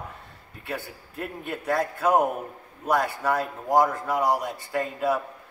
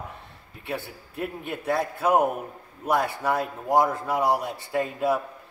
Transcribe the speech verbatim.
because it didn't get that cold last night and the water's not all that stained up